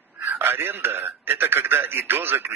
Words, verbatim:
Аренда – это когда и до заключения